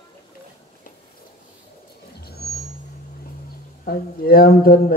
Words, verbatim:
Anh chị em thân mến.